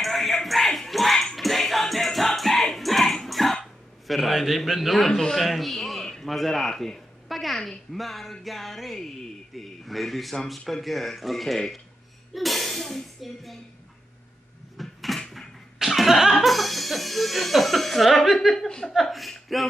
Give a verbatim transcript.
Ferrari dei Brandone, okay. Maserati. Pagani. Margariti. Maybe some spaghetti. Okay. You're so stupid. Sorry. No.